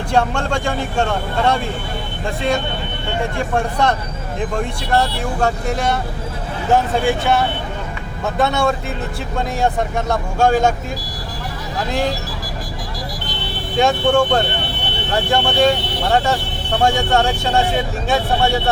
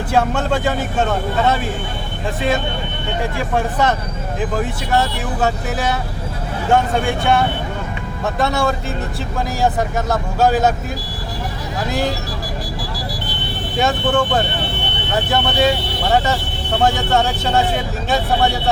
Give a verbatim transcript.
त्याची अंमलबजावणी करा करावी नसेल तर त्याचे पडसाद हे भविष्यकाळात येऊ घातलेल्या विधानसभेच्या मतदानावरती निश्चितपणे या सरकारला भोगावे लागतील। आणि त्याचबरोबर राज्यामध्ये मराठा समाजाचं आरक्षण असेल, लिंगायत समाजाचं